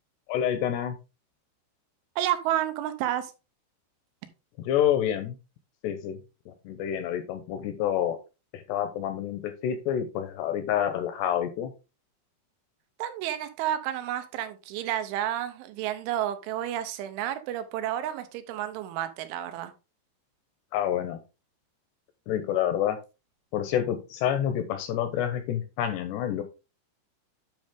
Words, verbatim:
Hola, Itana. Hola Juan, ¿cómo estás? Yo bien, sí, sí, bastante bien. Ahorita un poquito estaba tomando un tecito y pues ahorita relajado. ¿Y tú? También estaba acá nomás tranquila ya, viendo qué voy a cenar, pero por ahora me estoy tomando un mate, la verdad. Ah, bueno, rico, la verdad. Por cierto, ¿sabes lo que pasó la otra vez aquí en España, no? El-